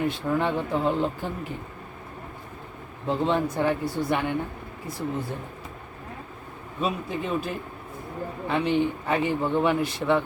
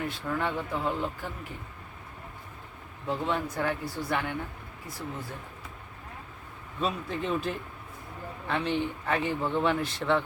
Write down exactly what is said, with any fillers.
শরণাগত হওয়ার লক্ষণ কি? ভগবান ছাড়া কিছু জানে না, কিছু বুঝে না। ঘুম থেকে উঠে আমি আগে ভগবানের সেবা